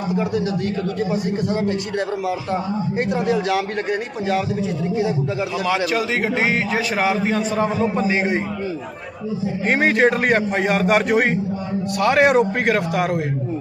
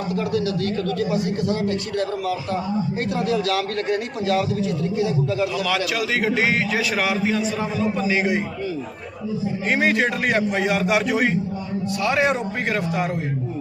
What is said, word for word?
ਫਤਿਹਗੜ੍ਹ ਦੇ ਨਜ਼ਦੀਕ ਦੂਜੇ ਪਾਸੇ ਇੱਕ ਸਾਰਾ ਟੈਕਸੀ ਡਰਾਈਵਰ ਮਾਰਤਾ, ਇਸ ਤਰ੍ਹਾਂ ਦੇ ਇਲਜ਼ਾਮ ਵੀ ਲੱਗੇ ਨਹੀਂ ਪੰਜਾਬ ਦੇ ਵਿੱਚ ਇਸ ਤਰੀਕੇ ਦਾ ਗੁੰਡਾਗਰਦੀ। ਹਿਮਾਚਲ ਦੀ ਗੱਡੀ ਜੇ ਸ਼ਰਾਰਤੀ ਅਨਸਰਾਂ ਵੱਲੋਂ ਭੰਨੀ ਗਈ, ਇਮੀਡੀਏਟਲੀ ਐਫ ਆਈ ਆਰ ਦਰਜ ਹੋਈ, ਸਾਰੇ ਆਰੋਪੀ ਗ੍ਰਿਫਤਾਰ ਹੋਏ।